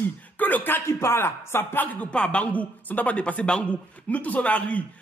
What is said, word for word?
Que le cas qui parle là, ça part quelque part à Bangou. Ça ne doit pas dépasser Bangou. Nous tous on a ri.